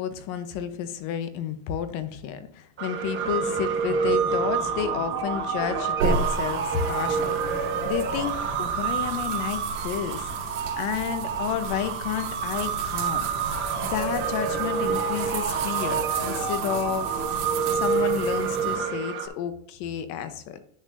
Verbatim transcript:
Towards oneself is very important here. When people sit with their thoughts, they often judge themselves harshly. They think, why am I like this? And or why can't I calm? That judgment increases fear instead of someone learns to say it's okay as well.